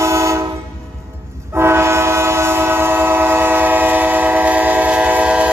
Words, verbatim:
(no speech)